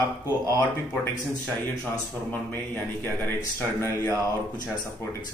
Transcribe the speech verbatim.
आपको और भी प्रोटेक्शन चाहिए ट्रांसफार्मर में, यानी कि अगर एक्सटर्नल या और कुछ ऐसा प्रोटेक्शन